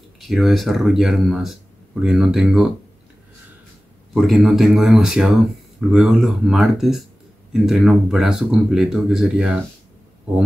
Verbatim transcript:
quiero desarrollar más, porque no tengo, porque no tengo demasiado. Luego los martes entreno brazo completo, que sería